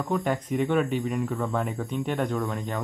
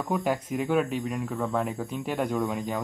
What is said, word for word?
को ट्याक्स रेको र डिभिडेन्डको रूपमा बाँडेको तीनटैलाई जोड्यो भने के आउँछ